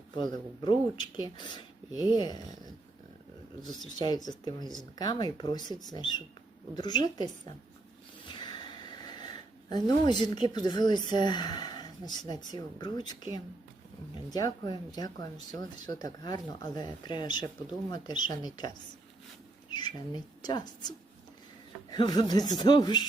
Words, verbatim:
купили обручки і зустрічаються з тими жінками і просять, знаєш, щоб одружитися. Ну, жінки подивилися, значить, на ці обручки. Дякуємо, дякуємо, все, все так гарно, але треба ще подумати, ще не час. Ще не час. Вони знову